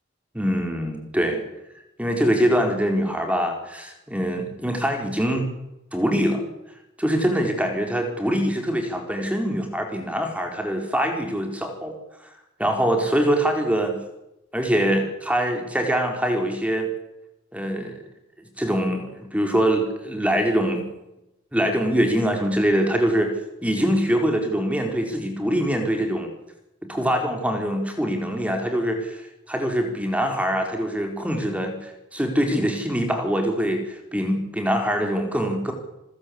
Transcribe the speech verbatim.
嗯，对，因为这个阶段的这女孩儿吧，嗯，因为她已经独立了，就是真的就感觉她独立意识特别强。本身女孩儿比男孩儿她的发育就早，然后所以说她这个，而且她再加上她有一些，呃，这种比如说来这种来这种月经啊什么之类的，她就是已经学会了这种面对自己独立面对这种突发状况的这种处理能力啊，她就是她就是比男孩儿啊，她就是控制的，是对自己的心理把握就会比比男孩儿的这种更更。